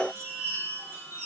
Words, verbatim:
(no speech)